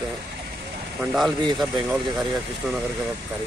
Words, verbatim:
पंडाल भी सब बंगाल के कारीगर, कृष्णनगर के कारीगर।